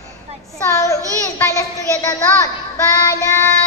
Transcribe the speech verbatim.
Song is by Let's Together Lord. Bala.